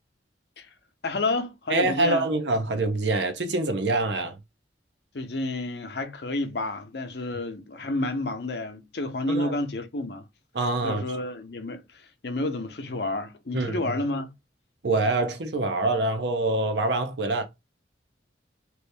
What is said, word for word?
哎，Hello，好久不哎，Hello，见。你好，好久不见呀，最近怎么样呀？最近还可以吧，但是还蛮忙的。这个黄金周刚嗯结束嘛，所以啊，说也没也没有怎么出去玩儿。你出去玩儿了嗯，吗？我呀出去玩儿了，然后玩完回来。